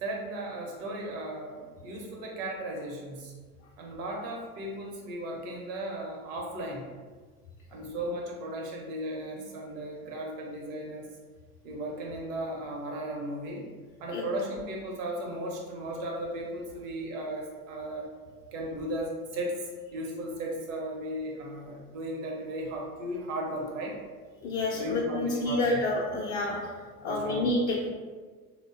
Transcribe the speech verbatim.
Then the story uh, used for the characterizations. And lot of peoples we work in the uh, offline, and so much production designers and uh, graphical designers we working in the uh, Malayalam movie. And the production peoples also most most of the peoples we uh, uh, can do the sets useful sets uh, we uh, doing that way hard, hard work, right? Yes, Very with means here, uh, yeah, uh, many tech